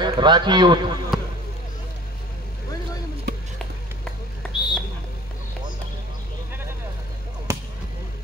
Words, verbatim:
Ranchi Youth.